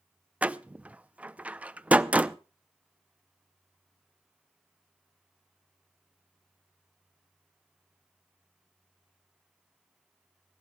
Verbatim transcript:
(no speech)